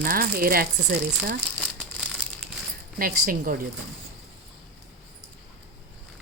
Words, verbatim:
నా hair యాక్సెసరీసా. Next ఇంకోటి చూద్దాం.